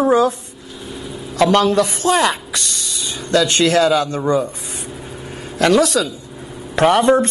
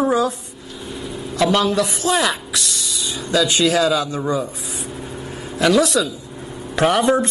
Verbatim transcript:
roof among the flax that she had on the roof. And listen, Proverbs